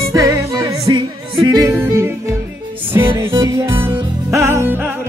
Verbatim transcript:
Temas e sinergia, sinergia. Ah, ah.